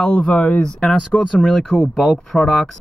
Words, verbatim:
salvos, and I scored some really cool bulk products.